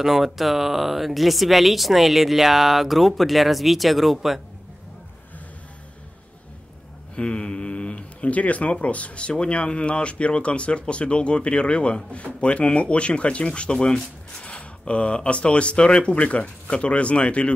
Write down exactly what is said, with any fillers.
Ну вот для себя лично или для группы, для развития группы? Интересный вопрос. Сегодня наш первый концерт после долгого перерыва, поэтому мы очень хотим, чтобы э, осталась старая публика, которая знает и любит